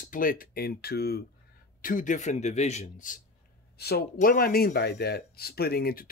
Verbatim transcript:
split into two different divisions. So what do I mean by that, splitting into